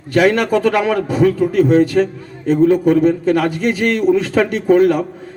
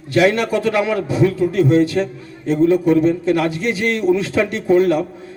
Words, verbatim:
জানি না কতটা আমার ভুল ত্রুটি হয়েছে, এগুলো করবেন। কেন আজকে যে অনুষ্ঠানটি করলাম